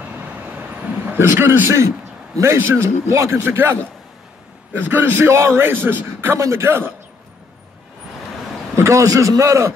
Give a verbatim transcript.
It's good to see nations walking together. It's good to see all races coming together. Because this murder